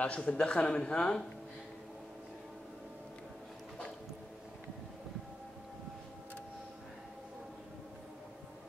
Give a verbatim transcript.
اشوف الدخنه من هان.